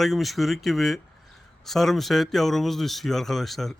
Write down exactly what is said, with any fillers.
Gümüş kırık gibi sarı müsait yavrumuz düşüyor arkadaşlar.